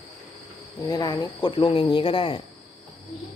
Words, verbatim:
เวลานี้กดลงอย่างนี้ก็ได้